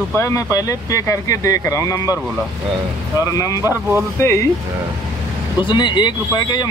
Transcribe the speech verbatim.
रुपए मैं पहले पे करके देख रहा हूँ, नंबर बोला और नंबर बोलते ही उसने एक रुपए का